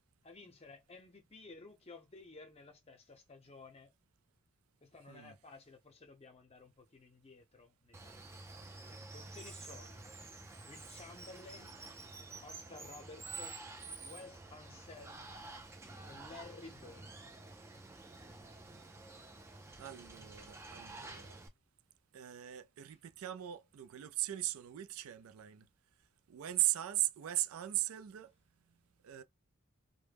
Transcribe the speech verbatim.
a vincere M V P e Rookie of the Year nella stessa stagione. Questa non mm. è facile, forse dobbiamo andare un pochino indietro. Le opzioni sono Wilt Chamberlain, Oscar Robertson, Wes Unseld e Larry Bird. Allora, eh, ripetiamo, dunque le opzioni sono Wilt Chamberlain, Wes Unseld, eh,